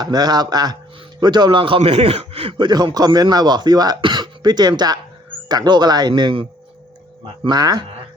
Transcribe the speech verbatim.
นะครับอ่ะผู้ชมลองคอมเมนต์ผู้ชมคอมเมนต์มาบอกสิว่าพี่เจมส์จะกักโรคอะไรหนึ่งหมา